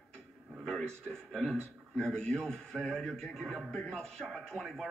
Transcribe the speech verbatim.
I'm a very stiff pennant. Yeah, but you'll fail. You can't keep your big mouth shut for twenty-four